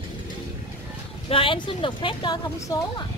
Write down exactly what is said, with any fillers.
Rồi em xin được phép cho thông số ạ.